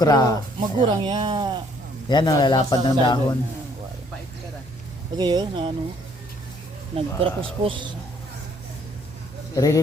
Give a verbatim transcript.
Okra. Magurang ya. Yan ang lalapad ng dahon. Okay yun, ano, nagparapuspos. Ready